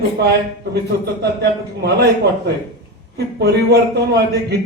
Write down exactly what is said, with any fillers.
काय तुम्ही सुचवतात त्या मला एक वाटतंय की परिवर्तनवादी